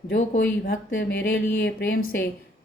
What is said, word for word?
जो कोई भक्त मेरे लिए प्रेम से